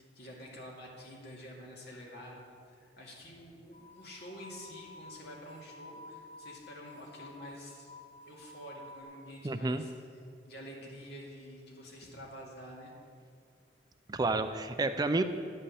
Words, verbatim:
que já tem aquela batida já mais acelerada. Acho que o, o show em si, quando você vai para um show, você espera um, aquilo mais eufórico, né? Um ambiente mais Uhum. de alegria, de, de você extravasar, né? Claro. É, para mim